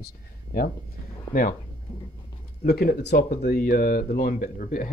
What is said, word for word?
Yeah. Now, looking at the top of the uh, the line bit, they're a bit